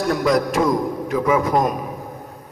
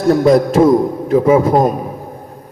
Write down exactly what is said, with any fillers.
Number two to perform